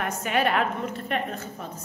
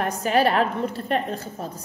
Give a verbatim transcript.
السعر عرض مرتفع انخفاض